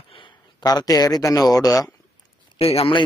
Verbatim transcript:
Correct ഏറി തന്നെ ഓടുക. നമ്മൾ